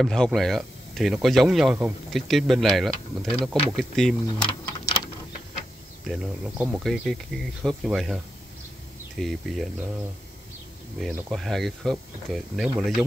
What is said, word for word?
Em thông này á thì nó có giống nhau không? Cái cái bên này đó mình thấy nó có một cái tim để nó nó có một cái cái cái khớp như vậy ha. Thì bây giờ nó bây giờ nó có hai cái khớp. Nếu mà nó giống